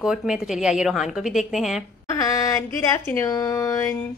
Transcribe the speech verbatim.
Court में। तो चलिए आइए रोहान को भी देखते हैं। Rohan, good afternoon.